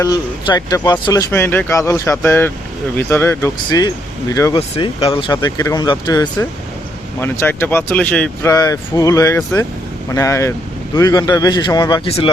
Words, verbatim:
চারটে পাঁচচল্লিশ মিনিটে কাজল সাথের ভিতরে ঢুকছি, ভিডিও করছি কাজল সাথে কীরকম যাত্রী হয়েছে। মানে চারটে পাঁচচল্লিশ এই প্রায় ফুল হয়ে গেছে, মানে দুই ঘন্টার বেশি সময় বাকি ছিল।